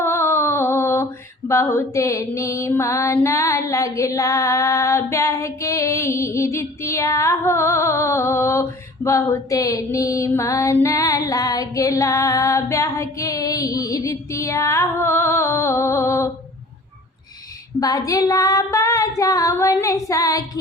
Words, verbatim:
बहुते निमाना लगला ब्याह के रीतिया हो बहुते निमाना लगला ब्याह के रीतिया हो बाजला बाजावन सखी